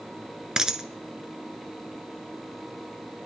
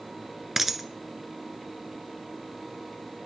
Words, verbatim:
(no speech)